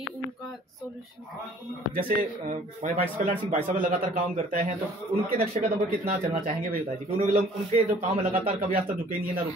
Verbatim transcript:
उनका सोल्यूशन। जैसे वाइस कल्याण सिंह भाई साहब लगातार काम करते हैं, तो उनके नक्शे कदम पर कितना चलना चाहेंगे भाई बताइए, कि उनके जो काम है लगातार कभी आज तक रुके नहीं है ना।